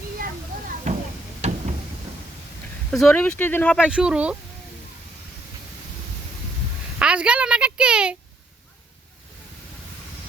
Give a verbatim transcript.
জোরে বৃষ্টির দিন হপাই শুরু আজ গেল না কাকে